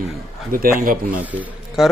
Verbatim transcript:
இது தேங்காய் புண்ணாக்கு.